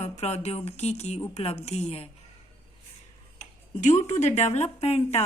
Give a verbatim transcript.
प्रौद्योगिकी की उपलब्धि है। Due to the development